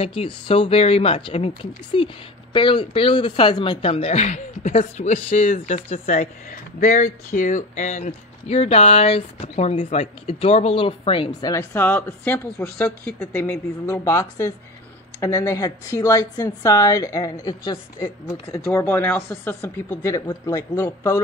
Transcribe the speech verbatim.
Thank you so very much. I mean, can you see? Barely, barely the size of my thumb there. Best wishes, just to say. Very cute. And your dies form these like adorable little frames. And I saw the samples were so cute that they made these little boxes. And then they had tea lights inside. And it just, it looks adorable. And I also saw some people did it with like little photos.